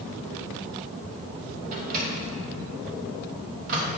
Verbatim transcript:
(no speech)